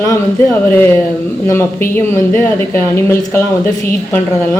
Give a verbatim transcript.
ஆனால் வந்து அவர் நம்ம பிஎம் வந்து அதுக்கு அனிமல்ஸ்க்கெல்லாம் வந்து ஃபீட் பண்ணுறதெல்லாம்